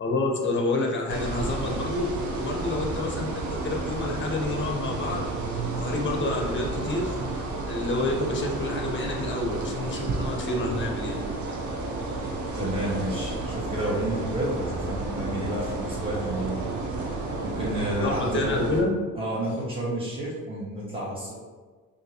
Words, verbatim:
خلاص طب لو بقول لك على حاجه، انا هظبط برضه برضه لو انت مثلا تقدر كده في يوم ولا حاجه نيجي نقعد مع بعض وهوريك برضه عربيات كتير، اللي هو تبقى شايف كل حاجه بعينك الاول عشان نشوف نقعد فين ولا هنعمل ايه. تمام ماشي. شوف كده وريني الفيديوهات نجي بقى في المستوى ممكن ناخد تاني كده اه ناخد شرم الشيخ ونطلع بس